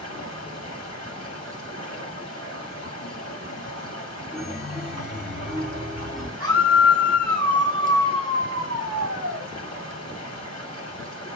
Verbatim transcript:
(no speech)